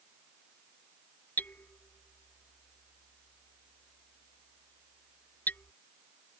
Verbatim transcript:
(no speech)